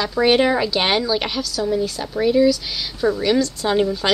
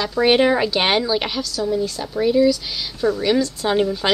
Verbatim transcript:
separator again. Like, I have so many separators for rooms, it's not even funny.